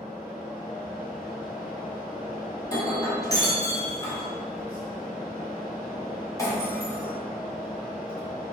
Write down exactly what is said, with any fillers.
(no speech)